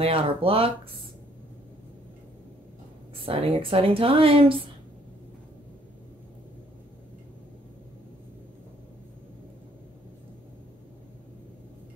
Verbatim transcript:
lay out our blocks. Exciting, exciting times.